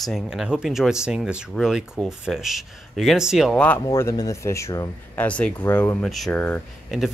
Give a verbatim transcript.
And I hope you enjoyed seeing this really cool fish. You're going to see a lot more of them in the fish room as they grow and mature into